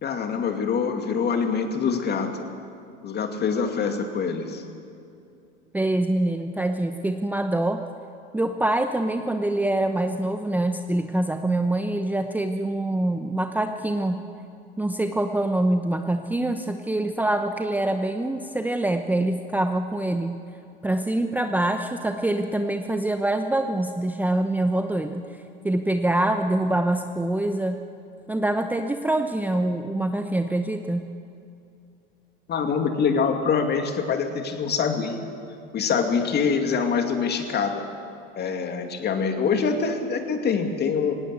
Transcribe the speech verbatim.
Caramba, virou, virou o alimento dos gatos. Os gatos fez a festa com eles. Fez, menino, tadinho, fiquei com uma dó. Meu pai também, quando ele era mais novo, né, antes dele casar com a minha mãe, ele já teve um macaquinho, não sei qual que é o nome do macaquinho, só que ele falava que ele era bem serelepe, aí ele ficava com ele pra cima e pra baixo, só que ele também fazia várias bagunças, deixava minha avó doida. Ele pegava, derrubava as coisas, andava até de fraldinha o, o macaquinho, acredita? Caramba, que legal. Provavelmente teu pai deve ter tido um sagui. Os sagui que eles eram mais domesticados é, antigamente. Hoje até, até tem, tem um,